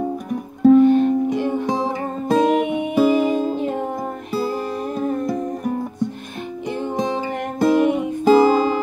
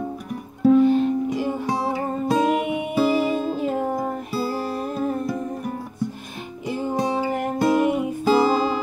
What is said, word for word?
You hold me in your hands. You won't let me fall.